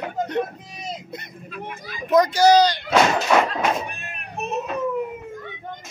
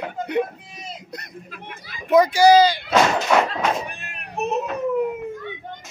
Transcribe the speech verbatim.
¿Por qué?